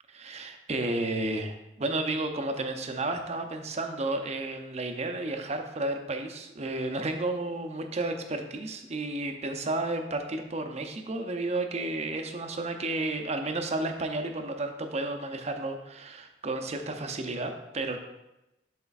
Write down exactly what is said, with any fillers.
Eh, bueno, digo, como te mencionaba, estaba pensando en la idea de viajar fuera del país. Eh, no tengo mucha expertise y pensaba en partir por México debido a que es una zona que al menos habla español y por lo tanto puedo manejarlo con cierta facilidad. Pero